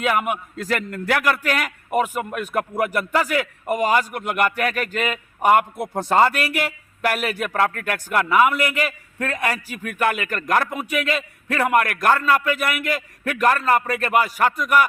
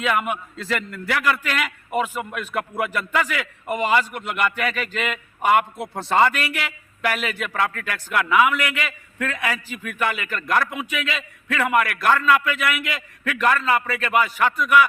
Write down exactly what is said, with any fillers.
ये हम इसे निंदा करते हैं और इसका पूरा जनता से आवाज को लगाते हैं कि जे आपको फंसा देंगे। पहले जे प्रॉपर्टी टैक्स का नाम लेंगे, फिर एंची फीता लेकर घर पहुंचेंगे, फिर हमारे घर नापे जाएंगे, फिर घर नापने के बाद छत का